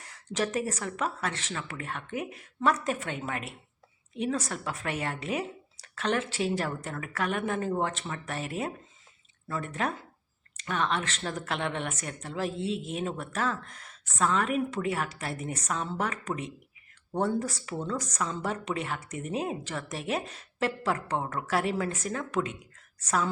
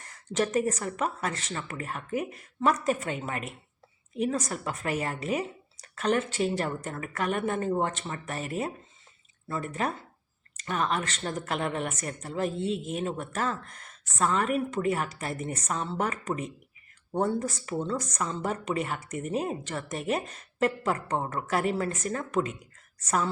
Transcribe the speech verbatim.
ಜೊತೆಗೆ ಸ್ವಲ್ಪ ಅರಿಶಿನ ಪುಡಿ ಹಾಕಿ ಮತ್ತೆ ಫ್ರೈ ಮಾಡಿ. ಇನ್ನೂ ಸ್ವಲ್ಪ ಫ್ರೈ ಆಗಲಿ, ಕಲರ್ ಚೇಂಜ್ ಆಗುತ್ತೆ ನೋಡಿ. ಕಲರ್ನ ನೀವು ವಾಚ್ ಮಾಡ್ತಾಯಿರಿ. ನೋಡಿದ್ರಾ ಅರಿಶಿನದ ಕಲರೆಲ್ಲ ಸೇರ್ತಲ್ವ. ಈಗೇನು ಗೊತ್ತಾ, ಸಾರಿನ ಪುಡಿ ಹಾಕ್ತಾಯಿದ್ದೀನಿ, ಸಾಂಬಾರು ಪುಡಿ ಒಂದು ಸ್ಪೂನು ಸಾಂಬಾರು ಪುಡಿ ಹಾಕ್ತಿದ್ದೀನಿ. ಜೊತೆಗೆ ಪೆಪ್ಪರ್ ಪೌಡ್ರು, ಕರಿಮೆಣಸಿನ ಪುಡಿ, ಸಾಂಬಾರು